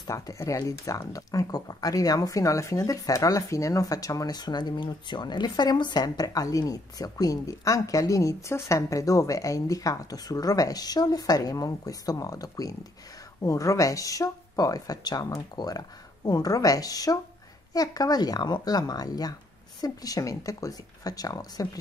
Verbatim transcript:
state realizzando. Ecco qua, arriviamo fino alla fine del ferro, alla fine non facciamo nessuna diminuzione, le faremo sempre all'inizio, quindi anche all'inizio, sempre dove è indicato sul rovescio, le faremo in questo modo, quindi un rovescio, poi facciamo ancora un rovescio e accavalliamo la maglia, semplicemente così, facciamo semplicemente